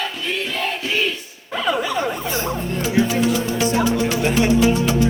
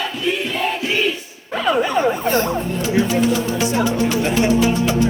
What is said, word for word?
Music.